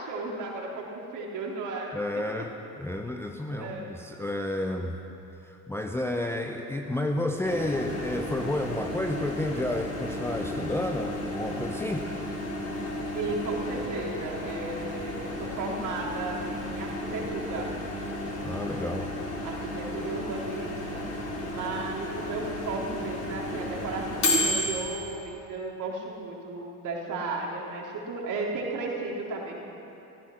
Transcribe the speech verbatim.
cachorros agora como filhos, não é? É, é isso mesmo. É. É, mas, é, mas você é, formou em alguma coisa? Pretende continuar estudando? Alguma coisa assim? Sim, com certeza. Eu sou formada em arquitetura. Ah, legal. Arquitetura, mas o meu foco mesmo é decoração. Eu, eu gosto muito dessa área, né? Tudo, é, tem crescido também